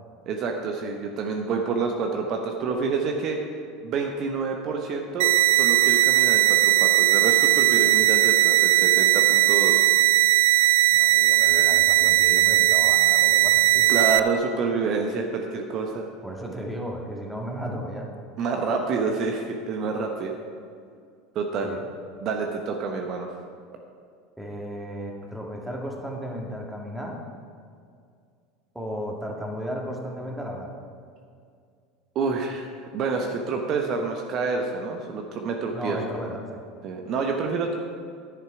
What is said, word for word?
Exacto, sí, yo también voy por las cuatro patas, pero fíjese que veintinueve por ciento solo quiere caminar en cuatro patas, de resto prefieren ir hacia atrás, el setenta punto dos. No sé, yo me veo en la situación, tío, yo prefiero andar a cuatro patas, tío. Claro, supervivencia, cualquier cosa. Por eso te digo, es que si no me van a atropellar. Más rápido, sí, es más rápido. Total, dale, te toca, mi hermano. Eh, tropezar constantemente al caminar o tartamudear constantemente al hablar. Uy, bueno, es que tropezar no es caerse, ¿no? Solo tro- me No, es tropieza. tropezarse. Eh, no, yo prefiero